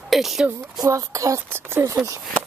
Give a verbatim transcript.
It's the rough cut. This is